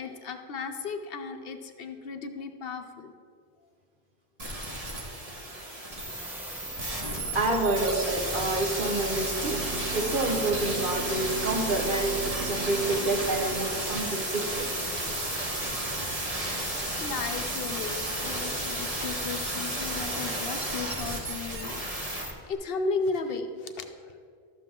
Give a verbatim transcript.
It's a classic and it's incredibly powerful. I've heard of it. Uh, it's on my list too. It's so interesting about the counter narrative generated deadline and something secret. Yeah, it really is. It teaches something like what we thought we knew. It's humbling in a way.